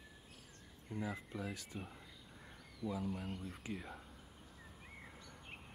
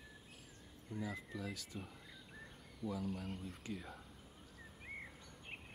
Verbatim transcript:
enough place to one man with gear.